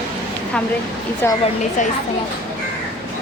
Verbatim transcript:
थांब रे, हिचा बर्थडेचा इस्तेमाल